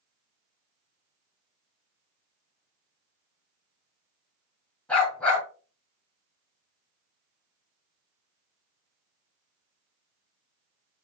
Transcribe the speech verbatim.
(no speech)